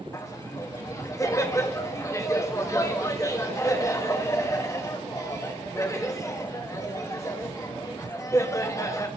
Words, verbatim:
(no speech)